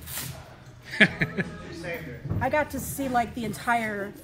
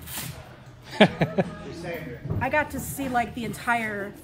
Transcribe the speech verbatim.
I got to see like the entire